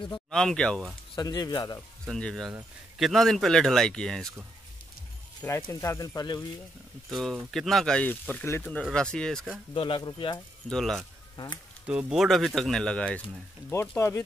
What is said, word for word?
नाम क्या हुआ? संजीव यादव। संजीव यादव। कितना दिन पहले ढलाई किए हैं इसको? ढलाई तीन चार दिन पहले हुई है। तो कितना का ये प्रचलित राशि है इसका? दो लाख रुपया है। दो लाख। हाँ। तो बोर्ड अभी तक नहीं लगा है इसमें? बोर्ड तो अभी